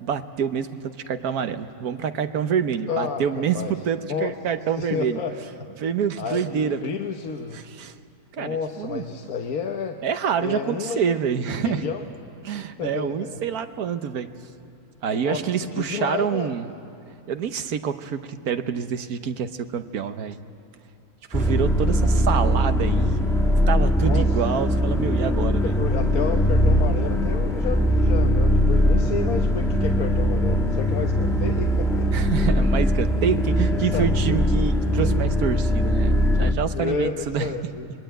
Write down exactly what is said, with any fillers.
Bateu o mesmo tanto de cartão amarelo. Vamos pra cartão vermelho. Bateu o ah, mesmo tanto de nossa. cartão vermelho. Vermelho, que doideira, velho. Cara, nossa, mas isso aí é... É raro é de acontecer, velho. É um sei lá quanto, velho. Aí eu acho que eles puxaram... Eu nem sei qual que foi o critério pra eles decidirem quem quer ser o campeão, velho. Tipo, virou toda essa salada aí. Tava tudo nossa. igual. Você fala, meu, e agora, velho? Até o cartão amarelo, eu já, já, eu nem sei mais como é que é cartão amarelo. Será que é mais escanteio? Mais escanteio? Quem, quem foi o time que, que trouxe mais torcida, né? Já já os caras inventam isso daí.